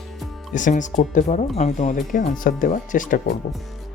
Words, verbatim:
S M S করতে পারো, আমি তোমাদেরকে আনসার দেওয়ার চেষ্টা করব।